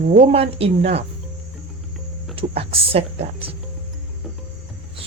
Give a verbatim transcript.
woman enough to accept that.